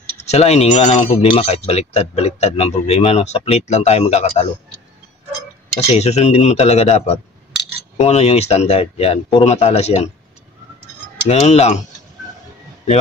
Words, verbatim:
Sa lining wala namang problema kahit baliktad, baliktad ng problema, no? Sa plate lang tayo magkakatalo. Kasi susundin mo talaga dapat kung ano yung standard. Yan, puro matalas yan. Ganun lang.